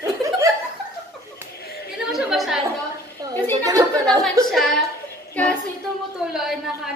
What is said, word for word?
Hindi naman siya masyado. Kasi nakapanaman siya. Kasi tumutuloy, naka